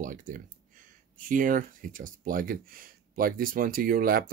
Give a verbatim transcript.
plug them here. You just plug it, plug this one to your laptop.